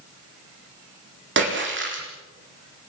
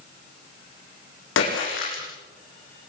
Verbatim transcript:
(no speech)